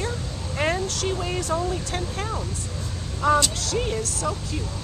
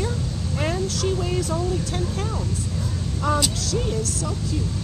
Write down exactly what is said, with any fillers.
and she weighs only ten pounds. Um, she is so cute.